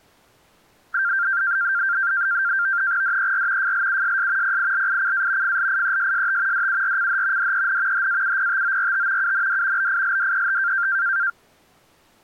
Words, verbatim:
(no speech)